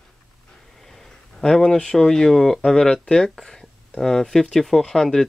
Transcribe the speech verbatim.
I want to show you Averotech uh, fifty-four hundred